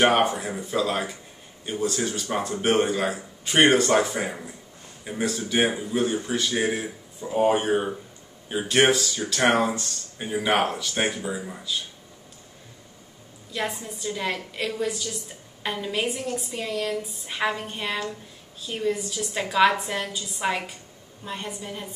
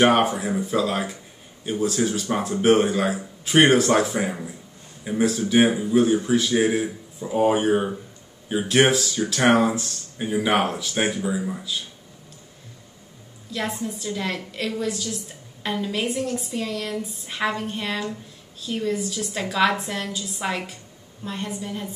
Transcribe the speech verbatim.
job for him. It felt like it was his responsibility, like treat us like family. And Mister Dent, we really appreciate it for all your your gifts, your talents, and your knowledge. Thank you very much. Yes, Mister Dent. It was just an amazing experience having him. He was just a godsend, just like my husband had